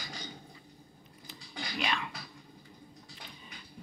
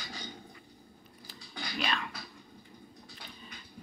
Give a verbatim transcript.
Yeah.